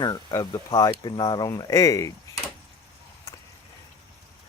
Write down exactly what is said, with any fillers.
of the pipe and not on the edge.